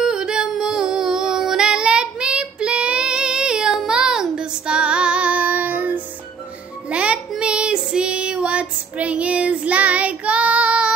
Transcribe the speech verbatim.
to the moon and let me play among the stars. Let me see what spring is like.